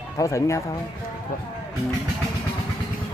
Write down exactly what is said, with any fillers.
thỏa thuận nhau thôi. Ừ.